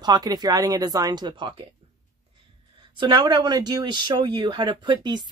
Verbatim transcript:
pocket if you're adding a design to the pocket. So now what I want to do is show you how to put these